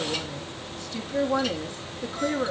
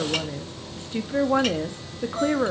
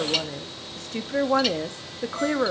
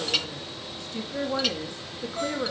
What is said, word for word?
One is. Deep clear one is. The clearer